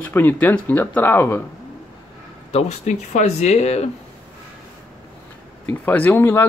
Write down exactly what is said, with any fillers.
Super Nintendo que ainda trava. Então você tem que fazer tem que fazer um milagre